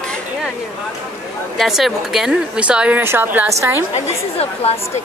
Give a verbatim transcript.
Yeah, yeah. That's her book again. We saw it in a shop last time. And this is a plastic